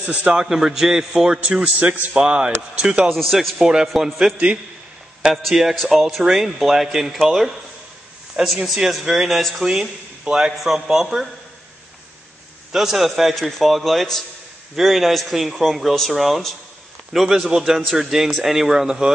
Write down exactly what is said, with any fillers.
This is stock number J four two six five, two thousand six Ford F one fifty, F T X all-terrain, black in color. As you can see, it has a very nice clean black front bumper. Does have a factory fog lights, very nice clean chrome grille surrounds. No visible dents or dings anywhere on the hood.